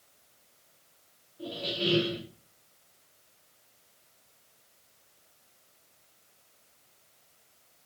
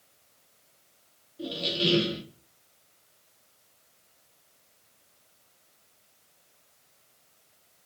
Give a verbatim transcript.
(no speech)